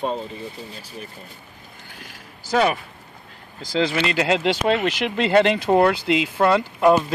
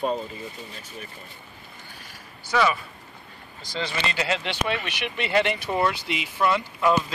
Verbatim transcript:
Follow to get to the next waypoint. So, it says we need to head this way. We should be heading towards the front of the